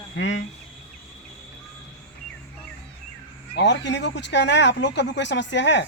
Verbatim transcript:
हम्म और किन्हीं को कुछ कहना है? आप लोग का भी कोई समस्या है?